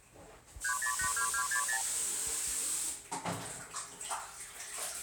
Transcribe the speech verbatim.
(no speech)